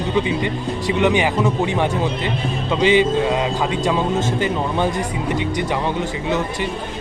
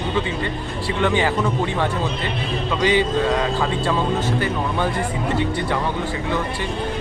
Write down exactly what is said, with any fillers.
দুটো তিনটে, সেগুলো আমি এখনও পরি মাঝে মধ্যে। তবে খাদির জামাগুলোর সাথে নর্মাল যে সিনথেটিক যে জামাগুলো সেগুলো হচ্ছে